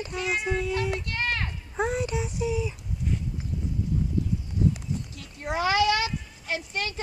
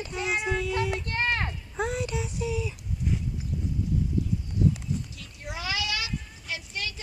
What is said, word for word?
Daisy. Hi, Daisy. Keep your eye up and think